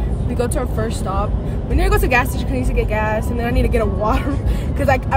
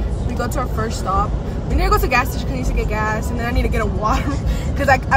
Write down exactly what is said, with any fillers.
We go to our first stop. We need to go to the gas station because I need to get gas, and then I need to get a water because I, I